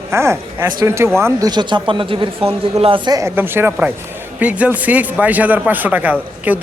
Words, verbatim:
হ্যাঁ S twenty one দুশো ছাপ্পান্ন জিবির ফোন যেগুলো আছে একদম সেরা প্রাইস। পিক্সেল সিক্স বাইশ হাজার পাঁচশো টাকা কেউ